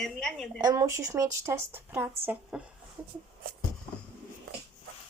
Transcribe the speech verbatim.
Ja nie wiem. Musisz mieć test pracy.